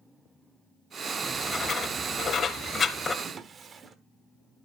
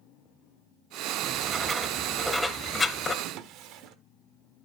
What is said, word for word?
(no speech)